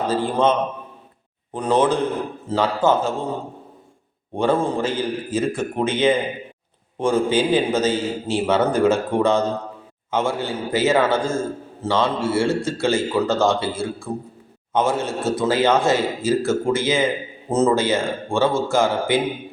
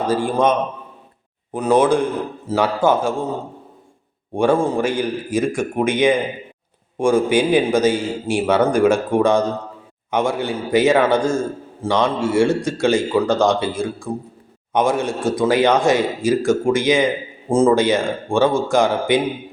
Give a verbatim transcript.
தெரியுமா? உன்னோடு நட்பாகவும் உறவு முறையில் இருக்கக்கூடிய ஒரு பெண் என்பதை நீ மறந்துவிடக்கூடாது. அவர்களின் பெயரானது நான்கு எழுத்துக்களை கொண்டதாக இருக்கும். அவர்களுக்கு துணையாக இருக்கக்கூடிய உன்னுடைய உறவுக்கார பெண்